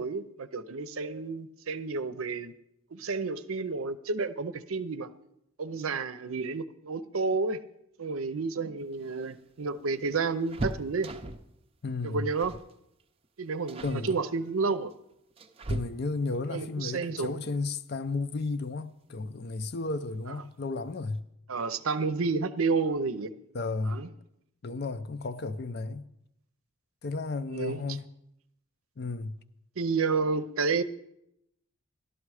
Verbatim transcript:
và kiểu tớ đi xem xem nhiều về, cũng xem nhiều phim rồi. Trước đây có một cái phim gì mà ông già gì đấy mà có ô tô ấy, xong rồi đi xoay uh, ngược về thời gian các thứ đấy. Ừ. Cậu có nhớ không? Phim đấy hồi nói chung là phim cũng lâu rồi. Tôi hình như nhớ là Em phim cũng đấy xem chiếu rồi. trên Star Movie đúng không? Kiểu ngày xưa rồi đúng À, không? Lâu lắm rồi. ờ, Star Movie hát bê o gì ấy. Ờ, Đấy. đúng rồi, cũng có kiểu phim đấy. Thế là Ừ. nhiều. Ừ. Thì ờ, cái